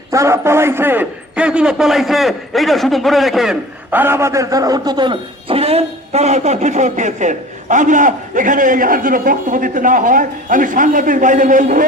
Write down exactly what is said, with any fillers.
যারা পলাইছে কেগুলো পলাইছে এইটা শুধু মনে রাখেন। আর আমাদের যারা ঊর্ধ্বতন ছিলেন তারা তার কিছু দিয়েছেন। আমরা এখানে আর জন্য বক্তব্য দিতে না হয় আমি সাংবাদিক বাইরে বলবো।